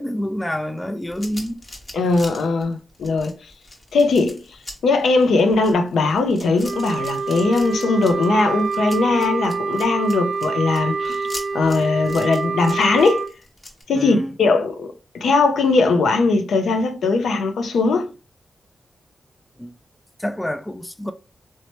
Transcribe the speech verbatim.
lúc nào nó yếu đi. Ờ, ờ, rồi. Thế thì nhá, em thì em đang đọc báo thì thấy cũng bảo là cái um, xung đột Nga-Ukraine là cũng đang được gọi là uh, gọi là đàm phán ấy. Thế thì ừ. liệu theo kinh nghiệm của anh thì thời gian sắp tới vàng nó có xuống không? Chắc là cũng